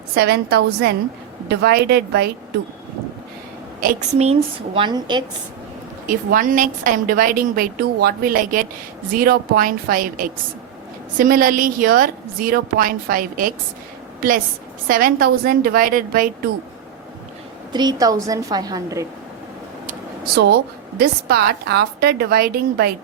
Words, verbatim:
seven thousand divided by two. X means one x. If one x I am dividing by two, what will I get? zero point five x. Similarly here zero point five x plus seven thousand divided by two, three thousand five hundred. So this part after dividing by